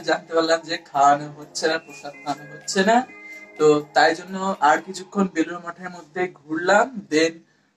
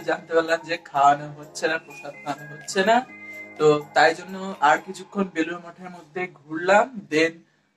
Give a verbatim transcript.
জানতে পারলাম যে খাওয়ানো হচ্ছে না, প্রসাদ খাওয়ানো হচ্ছে না। তো তাই জন্য আর কিছুক্ষণ বেলুড় মঠের মধ্যে ঘুরলাম, দেন